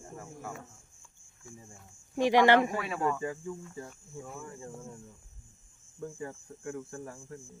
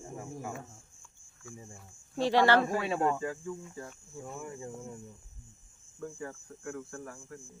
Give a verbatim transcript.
น้ำเขามีแต่น้ำห้วยนะบอกจากยุ่งจากเห็ดเบิ่งจากกระดูกสันหลังเพิ่นนี่